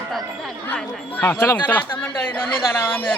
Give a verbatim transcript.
हा चला मग चला मंडळीनं निघाला आम्ही